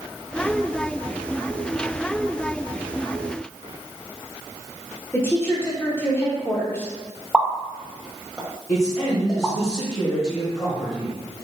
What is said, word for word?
The teacher took her to headquarters. Its end is the security of property.